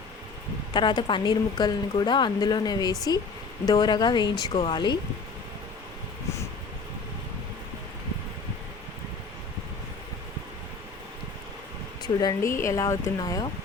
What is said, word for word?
తర్వాత పన్నీర్ ముక్కలను కూడా అందులోనే వేసి దోరగా వేయించుకోవాలి. చూడండి ఎలా అవుతున్నాయో.